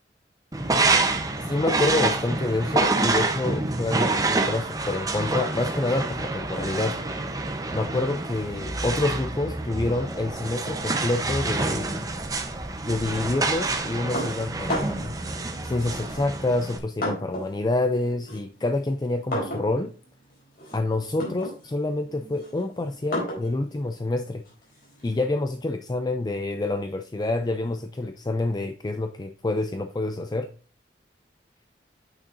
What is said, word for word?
Sí me acuerdo bastante de eso y de hecho fue algo que estaba súper en contra, más que nada porque en realidad me acuerdo que otros grupos tuvieron el semestre completo de, de dividirlos y unos iban para ciencias exactas, otros iban para humanidades y cada quien tenía como su rol. A nosotros solamente fue un parcial del último semestre y ya habíamos hecho el examen de, de la universidad, ya habíamos hecho el examen de qué es lo que puedes y no puedes hacer.